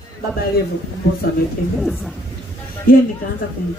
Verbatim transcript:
Baba levu kumosa amependeza. Yeye nikaanza kum